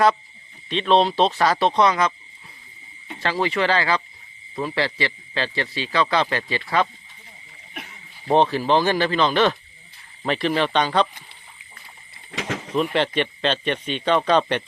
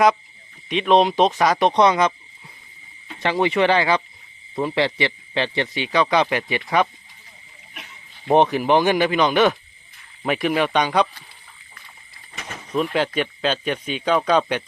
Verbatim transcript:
ครับติดลมตกสาตกข้องครับช่างอุ้ยช่วยได้ครับศูนย์แปดเจ็ด แปดเจ็ดสี่ เก้าเก้าแปดเจ็ดครับบ่ขึ้นบ่เงินนะพี่น้องเด้อไม่ขึ้นแมวตังครับศูนย์แปดเจ็ด แปดเจ็ดสี่ เก้าเก้าแปด